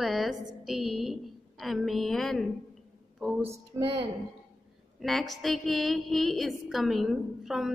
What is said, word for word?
S T M A N postman। Next देखिए, he is coming from